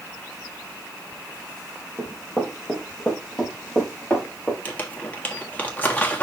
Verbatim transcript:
(no speech)